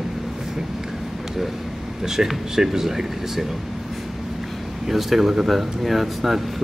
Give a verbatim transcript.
the, the shape, shape is like this, you know. You just take a look at that. Yeah, it's not